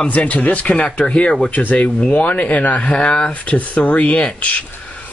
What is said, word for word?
comes into this connector here, which is a one and a half to three inch.